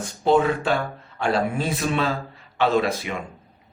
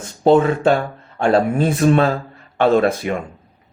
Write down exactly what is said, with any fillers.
transporta a la misma adoración.